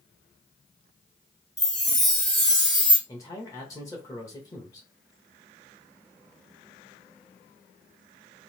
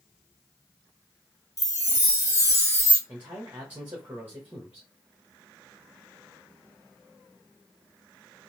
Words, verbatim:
Entire absence of corrosive fumes.